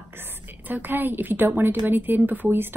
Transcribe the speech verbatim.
It's okay if you don't want to do anything before you start.